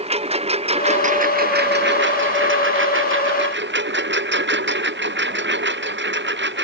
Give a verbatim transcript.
(no speech)